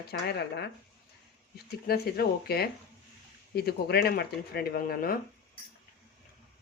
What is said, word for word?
ಚೆನ್ನಾಗಿರಲ್ಲ. ಇಷ್ಟು ತಿಕ್ನೆಸ್ ಇದ್ದರೆ ಓಕೆ. ಇದಕ್ಕೆ ಒಗ್ಗರಣೆ ಮಾಡ್ತೀನಿ ಫ್ರೆಂಡ್ ಇವಾಗ ನಾನು.